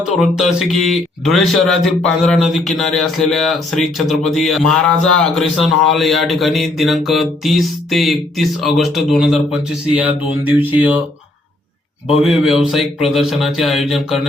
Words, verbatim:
वृत्त असे की धुळे शहरातील पांझरा नदी किनारे असलेल्या श्री छत्रपती महाराजा अग्रेसन हॉल या ठिकाणी दिनांक तीस ते एकतीस ऑगस्ट दोन हजार पंचवीस या दोन दिवसीय भव्य व्यावसायिक प्रदर्शनाचे आयोजन करण्यात